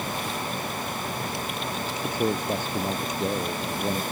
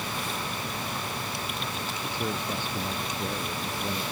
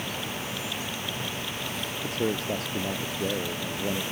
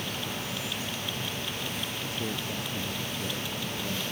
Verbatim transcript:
So it's best to not go when it's